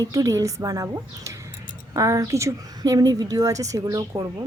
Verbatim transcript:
একটু রিলস বানাবো আর কিছু এমনি ভিডিও আছে সেগুলোও করব।